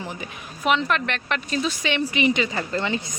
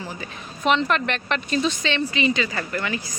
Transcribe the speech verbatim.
মধ্যে front part back part কিন্তু same প্রিন্টের থাকবে, মানে